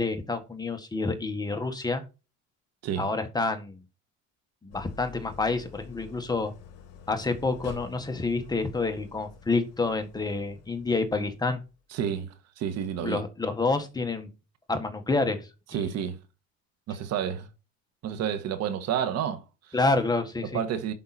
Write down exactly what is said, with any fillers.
de Estados Unidos y, y Rusia, sí. ahora están bastante más países. Por ejemplo, incluso hace poco, no, no sé si viste esto del conflicto entre India y Pakistán. Sí, sí, sí, sí, lo vi. Los, los dos tienen armas nucleares. Sí, sí. No se sabe. No se sabe si la pueden usar o no. Claro, claro, sí, sí. Aparte, sí.